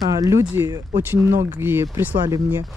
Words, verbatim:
Люди очень многие прислали мне